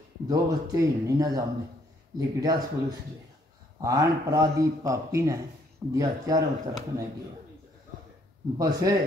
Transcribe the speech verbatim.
दो बच्चे ही नहीं ना जामदे लिकड़िया सुलस आन पराधी पापी ने दिया चारों तरफ ने गया बसे